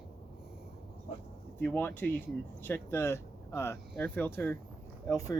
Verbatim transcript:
If you want to, you can check the uh, air filter, L